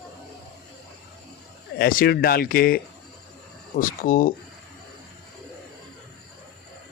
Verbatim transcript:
acid डाल के उसको